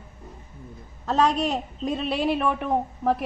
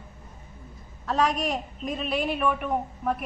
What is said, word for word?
అలాగే మీరు లేని లోటు మాకు